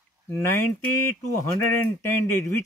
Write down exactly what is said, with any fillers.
ninety to one hundred ten days, which